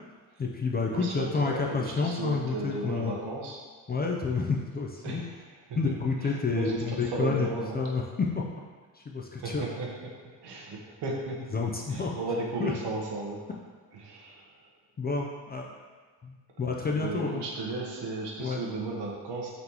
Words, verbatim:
Et puis, bah, écoute, Merci j'attends avec encore et puis impatience, hein, de de goûter de bonnes ton vacances. ouais, toi toi aussi, de goûter tes Pose ton bien ton bacon et tout ça. Non, non, je suppose que tu as gentiment. On va découvrir ça ensemble. Bon, à bon, à très bientôt. Bon, je te laisse et je te Ouais. souhaite de bonnes vacances.